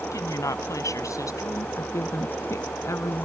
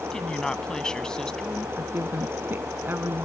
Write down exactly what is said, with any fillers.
Can you not place your sister in? I give them to everyone.